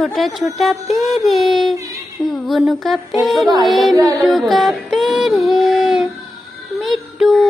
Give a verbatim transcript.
छोटा छोटा पेड़ है, गुनु का पेड़ है, मिट्टू का पेड़ है, मिट्टू।